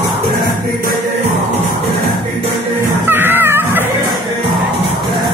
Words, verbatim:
Happy birthday.